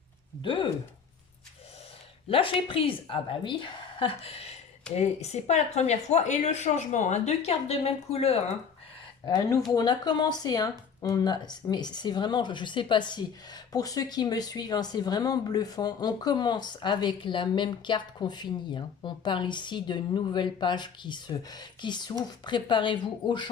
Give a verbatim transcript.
deux. Lâcher prise. Ah bah oui. Et c'est pas la première fois. Et le changement. Hein. Deux cartes de même couleur. Hein. À nouveau, on a commencé. Hein. On a, mais c'est vraiment, je ne sais pas si, pour ceux qui me suivent, hein, c'est vraiment bluffant. On commence avec la même carte qu'on finit. Hein. On parle ici de nouvelles pages qui se, qui s'ouvrent. Préparez-vous au changement.